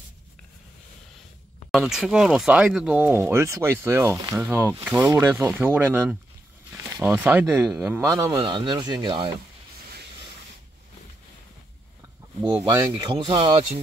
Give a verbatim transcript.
추가로 사이드도 얼 수가 있어요. 그래서 겨울에서 겨울에는 어, 사이드 웬만하면 안 내놓으시는 게 나아요. 뭐 만약에 경사진